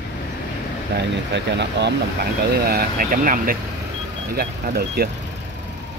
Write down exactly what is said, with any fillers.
Đây, cho nó ốm tầm khoảng cỡ hai chấm năm đi. Thấy chưa? Nó được chưa?